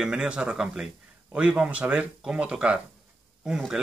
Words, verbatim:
Bienvenidos a Rock and Play. Hoy vamos a ver cómo tocar un ukelele